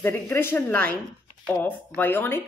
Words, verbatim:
the regression line of Vionic